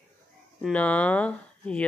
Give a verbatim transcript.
नायक